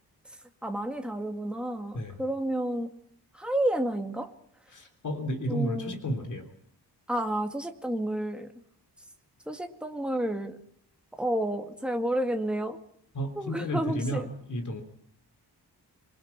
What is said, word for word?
아, 많이 다르구나. 네. 그러면 하이에나인가? 어, 근데 이 동물은 초식 음, 동물이에요. 아, 소식동물. 소식동물, 어, 잘 모르겠네요. 어, 힌트를 혹시, 드리면 이 동,